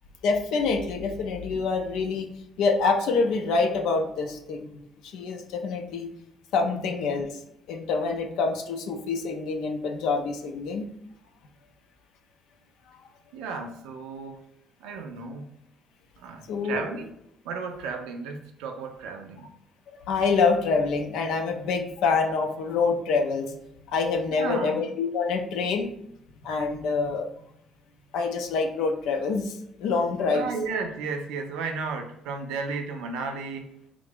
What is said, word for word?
Definitely, definitely. You are really, you are absolutely right about this thing. She is definitely something else in term when it comes to Sufi singing and Punjabi singing. Yeah, so I don't know. Uh, So traveling? What about traveling? Let's talk about traveling. I love traveling and I'm a big fan of road travels. I have never ever Yeah, been on a train and uh, I just like road travels, long ah, drives. yes, yes, yes. Why not? From Delhi to Manali.